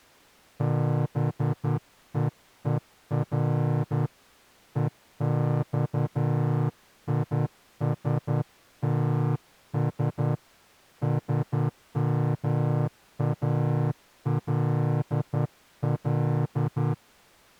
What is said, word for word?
(no speech)